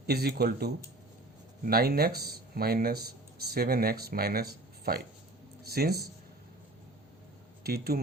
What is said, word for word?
is equal to nine x minus seven x minus five. Since T two